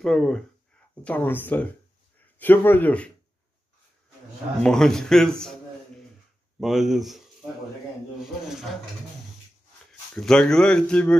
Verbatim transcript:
Право. А там оставь. Все пройдешь? Молодец. Молодец. Тогда тебе